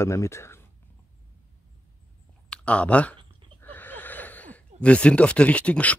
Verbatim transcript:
mehr mit. Aber wir sind auf der richtigen Spur.